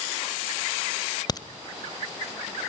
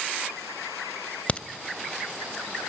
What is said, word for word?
(no speech)